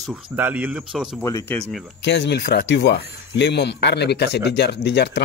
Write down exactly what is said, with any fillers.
suuf daal yi lépp soo si boole quinze mille la. quinze mille francs tu vois léegi moom arne bi kase di jar di jar